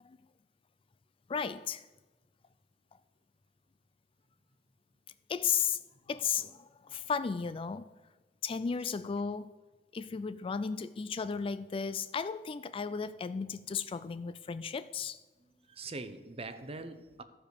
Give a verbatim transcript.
Right. It's it's funny, you know. ten years ago, if we would run into each other like this, I don't think I would have admitted to struggling with friendships. Same back then.